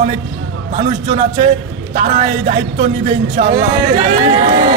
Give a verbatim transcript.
অনেক মানুষজন আছে, তারা এই দায়িত্ব নিবে ইনশাআল্লাহ।